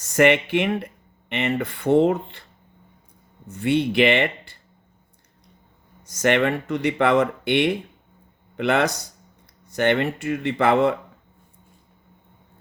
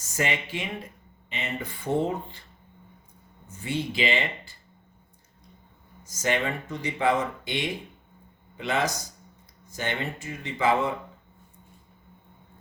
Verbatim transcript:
second and fourth we get seven to the power a plus seven to the power